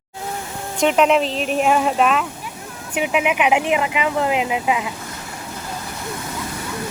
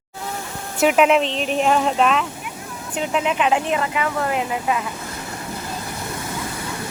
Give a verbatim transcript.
ചൂട്ടനെ video അതാ ചൂട്ടനെ കടലിൽ ഇറക്കാൻ പോവേന്ന് കേട്ടാ.